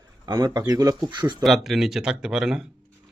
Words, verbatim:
আমার পাখিগুলো খুব সুস্থ, রাত্রে নিচে থাকতে পারে না।